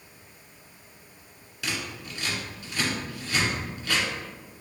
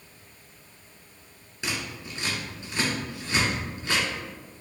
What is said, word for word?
(no speech)